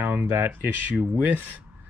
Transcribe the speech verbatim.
that issue with.